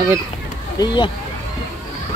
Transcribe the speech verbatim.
Iya.